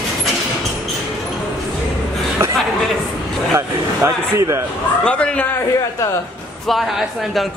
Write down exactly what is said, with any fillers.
I, I can see that. Robert and I are here at the Fly High Slam Dunk